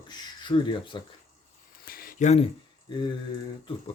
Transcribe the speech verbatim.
Şöyle yapsak. Yani e, dur bak.